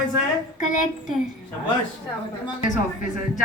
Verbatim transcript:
collector शाबाश officer